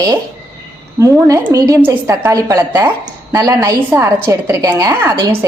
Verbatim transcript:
மூணு medium size தக்காளி பழத்தை நல்லா நைஸாக அரைச்சி எடுத்துருக்கேங்க, அதையும்